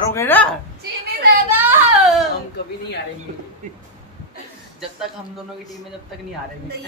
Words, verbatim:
रोगे ना? चीनी दे दो। हम कभी नहीं हारेंगे जब तक हम दोनों की टीम में जब तक नहीं हारेंगे।